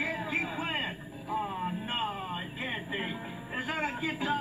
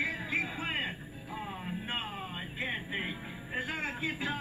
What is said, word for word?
Keep quiet. Oh, no, it can't be. Is that a guitar?